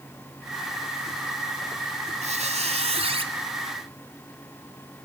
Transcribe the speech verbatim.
(no speech)